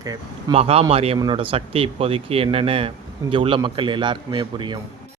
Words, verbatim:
மகா மாரியம்மனோட சக்தி இப்போதைக்கு என்னென்னு இங்கே உள்ள மக்கள் எல்லாருக்குமே புரியும்.